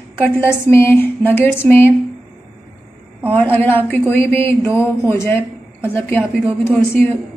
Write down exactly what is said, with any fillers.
Cutlets में, nuggets में। और अगर आपकी कोई भी डो हो जाए, मतलब कि आपकी डो भी थोड़ी सी